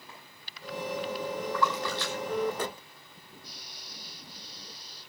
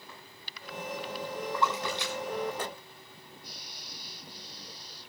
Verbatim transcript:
(no speech)